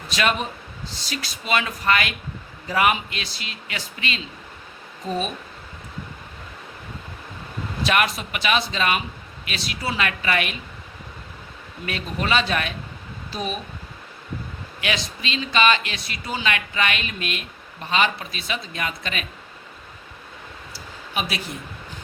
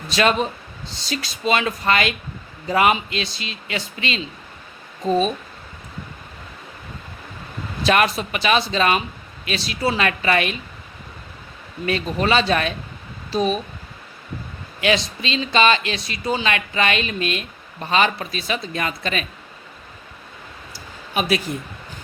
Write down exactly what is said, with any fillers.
जब छह पॉइंट पाँच ग्राम एस्पिरिन को चार सौ पचास ग्राम एसीटोनाइट्राइल में घोला जाए तो एस्पिरिन का एसीटोनाइट्राइल में भार प्रतिशत ज्ञात करें। अब देखिए